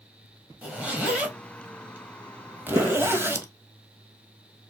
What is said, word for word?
(no speech)